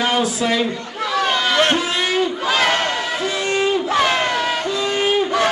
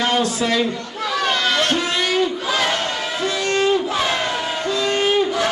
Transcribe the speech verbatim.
Y'all say